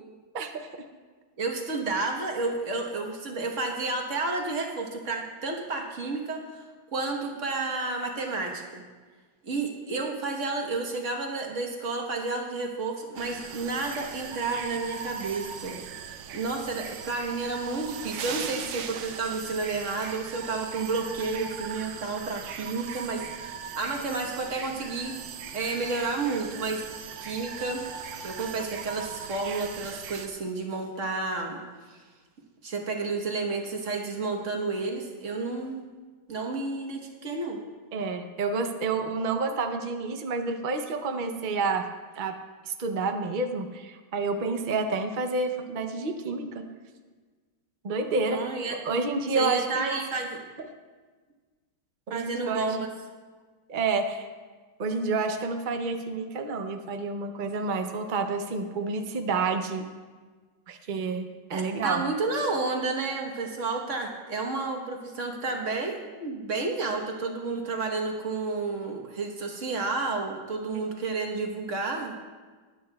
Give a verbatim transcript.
Eu estudava, eu, eu, eu, estuda- eu fazia até aula de reforço, pra, tanto para química quanto para matemática. E eu fazia aula, eu chegava na- da escola, fazia aula de reforço, mas nada entrava na minha cabeça. Nossa, era, pra mim era muito difícil. Eu não sei se eu estava ensinando errado ou se eu estava com bloqueio assim, mental para química, mas a matemática eu até consegui é, melhorar muito, mas química, eu confesso que aquelas fórmulas, aquelas coisas assim de montar, você pega ali os elementos e sai desmontando eles, eu não, não me identifiquei não. É, eu, gos- eu não gostava de início, mas depois que eu comecei a, a estudar mesmo, aí eu pensei até em fazer faculdade de química. Doideira. Não, ia, Hoje em dia eu você ia acho estar que, aí faz- hoje em dia eu fazendo acho, bombas. é, hoje em dia eu acho que eu não faria química não, eu faria uma coisa mais voltada assim, publicidade, porque é Tá muito legal. na onda, né? O pessoal tá. É uma profissão que tá bem, bem alta. Todo mundo trabalhando com rede social, todo mundo querendo divulgar.